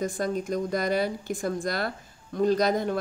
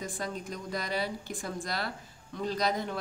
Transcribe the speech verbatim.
तर सांगितलं उदाहरण की समजा मुलगा धनवान